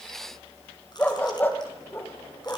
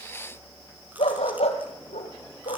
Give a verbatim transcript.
(no speech)